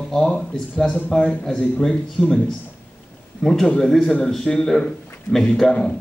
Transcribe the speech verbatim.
All is classified as a great humanist. Muchos le dicen el Schindler mexicano.